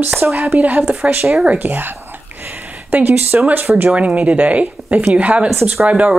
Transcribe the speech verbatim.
I'm so happy to have the fresh air again. Thank you so much for joining me today. If you haven't subscribed already,